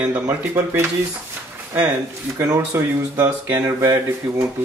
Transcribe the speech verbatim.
and the multiple pages, and you can also use the scanner pad if you want to